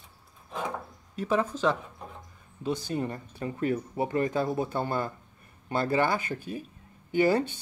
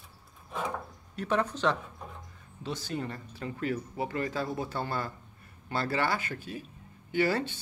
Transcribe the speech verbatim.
e parafusar. Docinho, né? Tranquilo. Vou aproveitar e vou botar uma, uma graxa aqui. E antes,